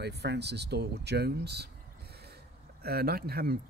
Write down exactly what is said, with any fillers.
by Francis Doyle Jones. Uh, Knight and Hammond